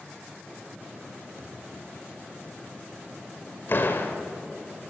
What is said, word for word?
(no speech)